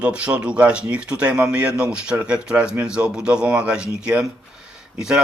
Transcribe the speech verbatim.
do przodu gaźnik. Tutaj mamy jedną uszczelkę, która jest między obudową a gaźnikiem. I teraz